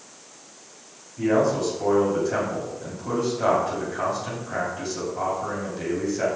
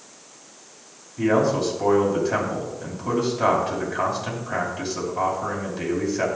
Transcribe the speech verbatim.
He also spoiled the temple, and put a stop to the constant practice of offering a daily sacrifice.